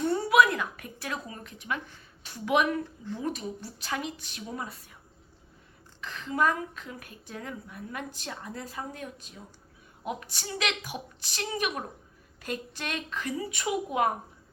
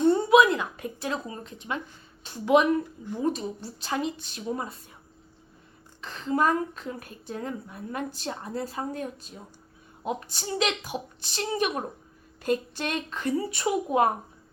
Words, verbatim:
두 번이나 백제를 공격했지만 두 번 모두 무참히 지고 말았어요. 그만큼 백제는 만만치 않은 상대였지요. 엎친 데 덮친 격으로 백제의 근초고왕